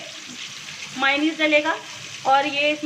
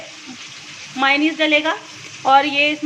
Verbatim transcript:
mayonnaise डलेगा और ये